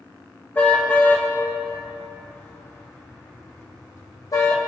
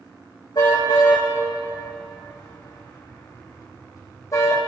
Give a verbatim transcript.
(no speech)